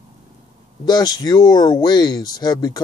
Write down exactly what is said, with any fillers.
Thus your ways have become